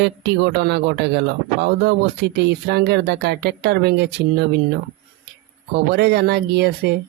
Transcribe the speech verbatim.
একটি ঘটনা ঘটে গেল। পাউদা বস্তিতে ইসরাঙ্গের ধাক্কায় ট্র্যাক্টর ভেঙে ছিন্ন ভিন্ন। খবরে জানা গিয়েছে